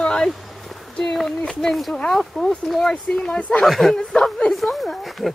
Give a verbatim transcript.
The more I do on this mental health course, the more I see myself in the stuff that's on there.